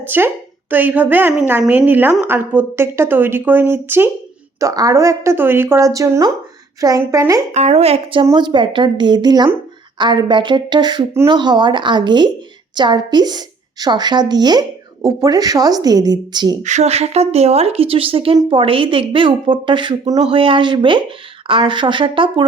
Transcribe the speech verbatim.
যাচ্ছে। তো এইভাবে আমি নামিয়ে নিলাম আর প্রত্যেকটা তৈরি করে নিচ্ছি। তো আরও একটা তৈরি করার জন্য ফ্রাইং প্যানে আরও এক চামচ ব্যাটার দিয়ে দিলাম আর ব্যাটারটা শুকনো হওয়ার আগেই চার পিস শসা দিয়ে উপরে সস দিয়ে দিচ্ছি। শসাটা দেওয়ার কিছু সেকেন্ড পরেই দেখবে উপরটা শুকনো হয়ে আসবে আর শসাটা পুরো